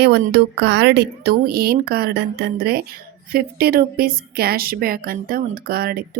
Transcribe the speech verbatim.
ಒಂದು ಕಾರ್ಡ್ ಇತ್ತು. ಏನು ಕಾರ್ಡ್ ಅಂತಂದರೆ ಫಿಫ್ಟಿ ರುಪೀಸ್ ಕ್ಯಾಶ್ ಬ್ಯಾಕ್ ಅಂತ ಒಂದು ಕಾರ್ಡ್ ಇತ್ತು.